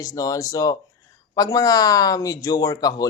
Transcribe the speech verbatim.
No? So, pag mga medyo workaholic,